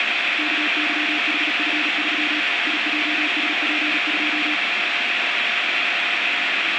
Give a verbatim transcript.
(no speech)